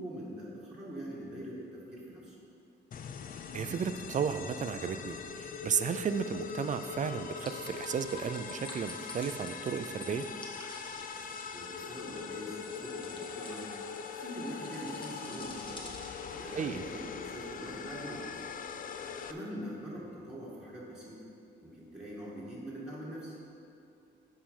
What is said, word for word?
مؤمن ده بيخرجه يعني من دايرة التفكير في نفسه. هي فكرة التطوع عامة عجبتني، بس هل خدمة المجتمع فعلا بتخفف الإحساس بالألم بشكل مختلف عن الطرق الفردية؟ أي كمان لما تجرب تتطوع في حاجات بسيطة يمكن تلاقي نوع جديد من الدعم النفسي.